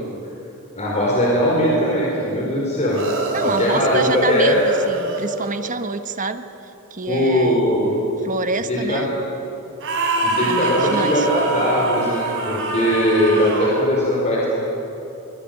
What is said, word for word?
A roça deve dar um medo também, porque, meu Deus do céu. Não, a Qualquer roça já barulho dá medo, é. assim, principalmente à noite, sabe? Que é O... floresta, Teve né? E teve que É agora que demais. acabar, porque eu até conversando com a